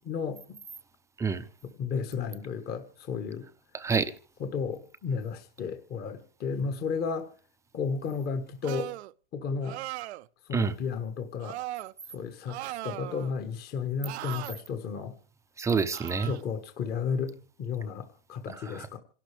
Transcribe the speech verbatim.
のベースラインというか、そういうことを目指しておられて、まあ、それがこう他の楽器と他のそのピアノとか、うん、そういうサックスとかとまあ一緒になってまた一つの曲を作り上げるような形ですか。